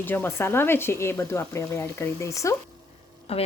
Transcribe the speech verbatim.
બીજો મસાલો આવે છે એ બધું આપણે હવે એડ કરી દઈશું। હવે